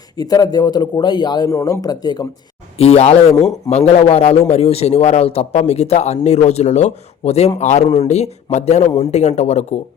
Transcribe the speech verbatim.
ఇతర దేవతలు కూడా ఈ ఆలయంలో ఉండడం ప్రత్యేకం. ఈ ఆలయము మంగళవారాలు మరియు శనివారాలు తప్ప మిగతా అన్ని రోజులలో ఉదయం ఆరు నుండి మధ్యాహ్నం ఒంటి గంట వరకు